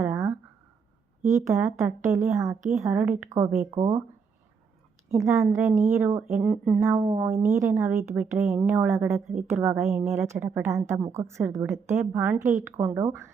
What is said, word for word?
ಈ ಥರ ತಟ್ಟೆಯಲ್ಲಿ ಹಾಕಿ ಹರಡಿಟ್ಕೋಬೇಕು. ಇಲ್ಲಾಂದರೆ ನೀರು ಎಣ್ಣೆ ನಾವು ನೀರೇನಾದ್ರು ಇದ್ಬಿಟ್ರೆ ಎಣ್ಣೆ ಒಳಗಡೆ ಕರಿತಿರುವಾಗ ಎಣ್ಣೆ ಎಲ್ಲ ಚಟಪಟ ಅಂತ ಮುಖಕ್ಕೆ ಸಿಡಿದ್ಬಿಡುತ್ತೆ. ಬಾಣಲಿ ಇಟ್ಕೊಂಡು